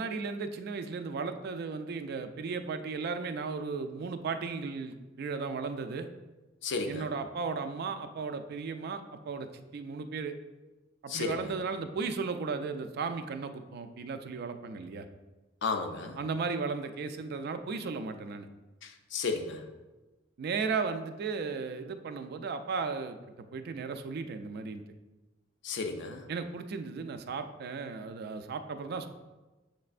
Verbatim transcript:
முன்னாடியிலேருந்து சின்ன வயசுலேருந்து வளர்த்தது வந்து எங்கள் பெரிய பாட்டி எல்லாருமே நான் ஒரு மூணு பாட்டிகள் கீழே தான் வளர்ந்தது. சரிங்க. என்னோட அப்பாவோட அம்மா, அப்பாவோட பெரியம்மா, அப்பாவோட சித்தி மூணு பேரு. அப்படி சரிங்க. வளர்ந்ததுனால இந்த பொய் சொல்லக்கூடாது, அந்த சாமி கண்ண குத்தும் அப்படிலாம் சொல்லி வளர்ப்பாங்க இல்லையா? ஆமாங்க. அந்த மாரி வளர்ந்த கேஸுன்றதுனால பொய் சொல்ல மாட்டேன் நானு. சரிங்க. நேரா வந்துட்டு இது பண்ணும்போது, அப்பா கிட்ட போயிட்டு நேரா சொல்லிட்டேன் இந்த மாரின்ட்டு. சரிங்க. எனக்கு புடிச்சிருந்தது. நான் சாப்பிட்டேன். அது சாப்பிட்ட அப்புறம் தான்